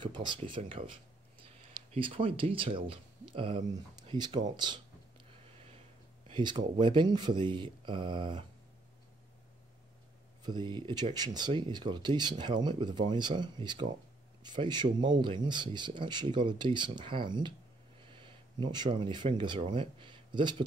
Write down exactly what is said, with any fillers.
could possibly think of. He's quite detailed. Um, he's got he's got webbing for the uh, for the ejection seat. He's got a decent helmet with a visor. He's got facial mouldings. He's actually got a decent hand. I'm not sure how many fingers are on it. But this